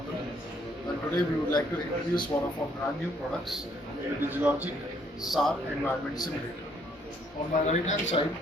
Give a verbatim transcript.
And today we would like to introduce one of our brand new products, the DigiLogic S A R Environment Simulator. On my right hand side,